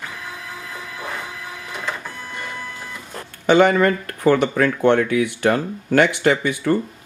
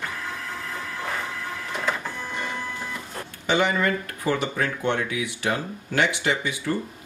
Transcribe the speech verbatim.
Alignment for the print quality is done. Next step is to